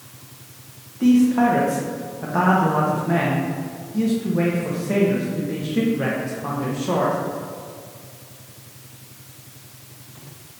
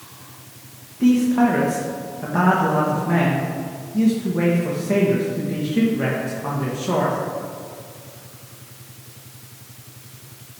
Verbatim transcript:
These pirates, a bad lot of men, used to wait for sailors to be shipwrecked on their shores.